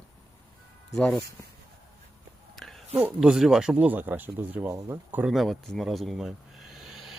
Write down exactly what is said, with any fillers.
Зараз, ну, дозріває, щоб лоза краще дозрівала, да? Коренева разом з нею.